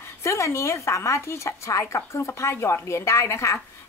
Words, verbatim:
ซึ่งอันนี้สามารถที่จะใช้กับเครื่องซักผ้าหยอดเหรียญได้นะคะ